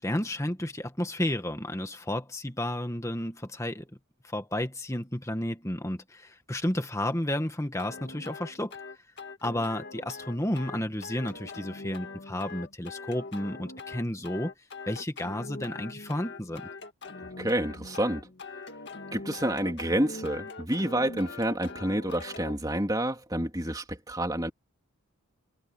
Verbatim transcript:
Der Ernst scheint durch die Atmosphäre eines fortziehbaren, verzeih vorbeiziehenden Planeten und bestimmte Farben werden vom Gas natürlich auch verschluckt. Aber die Astronomen analysieren natürlich diese fehlenden Farben mit Teleskopen und erkennen so, welche Gase denn eigentlich vorhanden sind. Okay, interessant. Gibt es denn eine Grenze, wie weit entfernt ein Planet oder Stern sein darf, damit diese Spektralanalyse